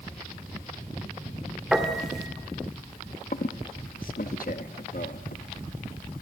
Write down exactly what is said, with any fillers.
Sneaky cat, I thought.